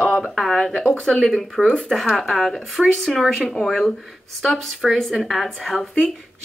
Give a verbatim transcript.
av är också living proof. Det här är Frizz Nourishing Oil, stops frizz and adds healthy